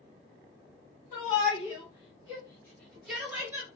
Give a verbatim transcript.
Who are you? Get, get away from